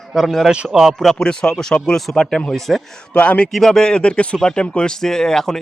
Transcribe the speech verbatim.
কারণ এরা পুরাপুরি সব সবগুলো সুপার টেম হয়েছে। তো আমি কিভাবে এদেরকে সুপার টেম করছি এখন